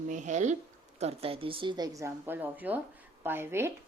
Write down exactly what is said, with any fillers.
तुम्हें हेल्प करता है. This is the example of your पायवेट